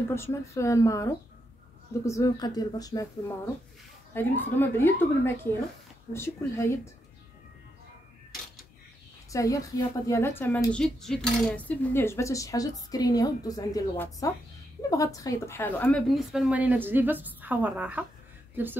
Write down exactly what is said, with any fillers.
البرشمان في المارو، دوك الزوينقات ديال البرشمان في المارو. هذه مخدومه باليد وبالماكينه، ماشي كلها يد. حتى هي الخياطه ديالها ثمن جد جد مناسب. اللي عجبتها شي حاجه تسكرينيها ودوز عندي الواتساب اللي بغات تخيط بحالو. اما بالنسبه للمارينات جليبات بالصحه والراحه.